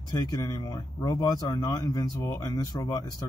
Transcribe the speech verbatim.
take it anymore. Robots are not invincible, and this robot is starting